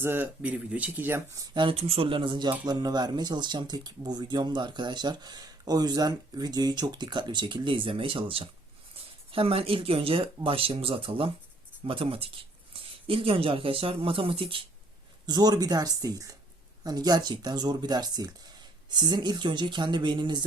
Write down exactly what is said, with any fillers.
bir video çekeceğim. Yani tüm sorularınızın cevaplarını vermeye çalışacağım tek bu videomda arkadaşlar. O yüzden videoyu çok dikkatli bir şekilde izlemeye çalışacağım. Hemen ilk önce başlığımızı atalım. Matematik. İlk önce arkadaşlar matematik zor bir ders değil. Hani gerçekten zor bir ders değil. Sizin ilk önce kendi beyninizde